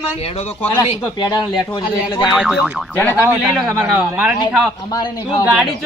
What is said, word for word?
પેડો તો ખોટા તું તો પેડાનો લેઠો એટલે જ આવ્યો તો જેને તમે લઈ લો તમારે ખાવા અમારે નહીં ખાવા તું ગાડી